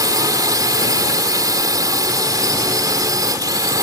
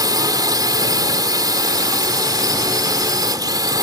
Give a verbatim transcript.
(no speech)